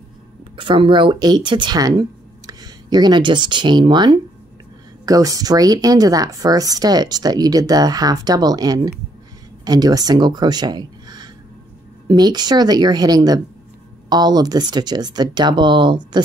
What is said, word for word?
from row eight to ten, you're going to just chain one, go straight into that first stitch that you did the half double in, and do a single crochet. Make sure that you're hitting the all of the stitches, the double, the